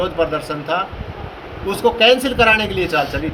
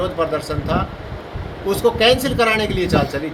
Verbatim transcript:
विरोध प्रदर्शन था, उसको कैंसिल कराने के लिए चाल चली।